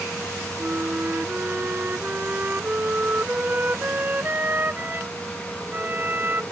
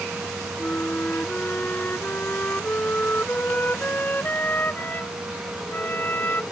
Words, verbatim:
(no speech)